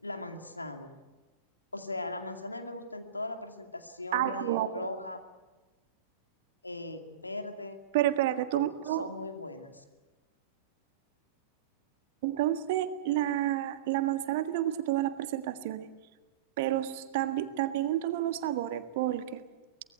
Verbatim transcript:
La manzana. O sea, la manzana me gusta en toda la presentación, Ay, verde, claro. roja, eh, verde, Pero espérate, tú, tú- son muy buenas. entonces la, la manzana a ti te gusta todas las presentaciones, pero también, también en todos los sabores, ¿por qué?